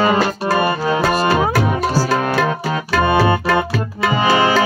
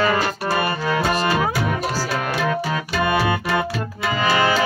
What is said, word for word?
(no speech)